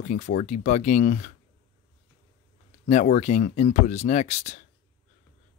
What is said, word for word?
looking for. Debugging, networking, input is next.